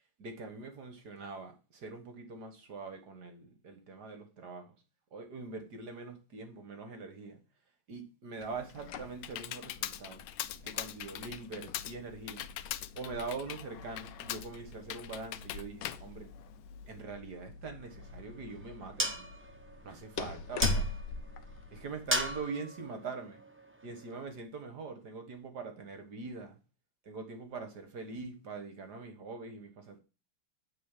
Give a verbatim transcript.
de que a mí me funcionaba ser un poquito más suave con el, el tema de los trabajos, o, o invertirle menos tiempo, menos energía, y me daba exactamente el mismo resultado, que cuando yo le invertí energía, o me daba uno cercano, yo comencé a hacer un balance y yo dije, hombre, en realidad es tan necesario que yo me mate así, no hace falta, ¿verdad? Es que me está yendo bien sin matarme, y encima me siento mejor, tengo tiempo para tener vida, tengo tiempo para ser feliz, para dedicarme a mis hobbies y mis pasatiempos.